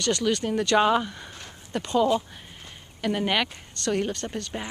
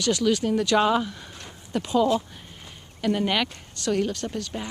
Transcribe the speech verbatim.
Just loosening the jaw, the paw, and the neck, so he lifts up his back.